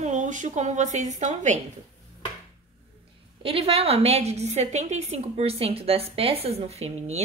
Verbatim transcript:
luxo, como vocês estão vendo. Ele vai uma média de setenta e cinco por cento das peças no feminino